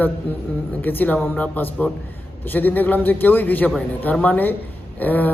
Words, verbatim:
গেছিলাম আমরা পাসপোর্ট, তো সেদিন দেখলাম যে কেউই ভিসা পায় না। তার মানে